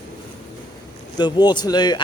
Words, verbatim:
the Waterloo